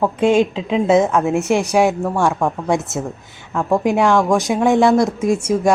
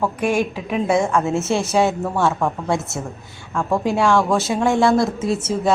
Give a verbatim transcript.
ഒക്കെ ഇട്ടിട്ടുണ്ട്. അതിന് ശേഷമായിരുന്നു മാർപ്പാപ്പ ഭരിച്ചത്. അപ്പോൾ പിന്നെ ആഘോഷങ്ങളെല്ലാം നിർത്തിവെച്ചു.